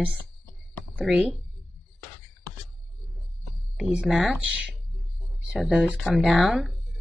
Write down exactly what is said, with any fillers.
times three. These match, so those come down.